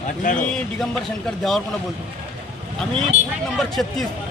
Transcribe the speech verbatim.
मी दिगंबर शंकर देवारकोंडा बोलतो. आम्ही booth number छत्तीस